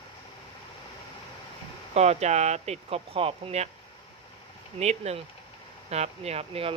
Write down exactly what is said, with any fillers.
ก็จะติดขอบขอบพวกเนี้ยนิดนึงนะครับนี่ครับนี่ก็